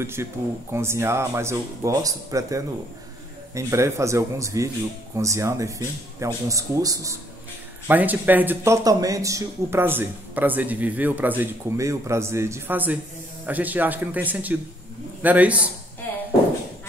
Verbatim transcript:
tipo cozinhar, mas eu gosto, pretendo em breve fazer alguns vídeos cozinhando, enfim, tem alguns cursos, mas a gente perde totalmente o prazer, o prazer de viver, o prazer de comer, o prazer de fazer. A gente acha que não tem sentido, não era isso?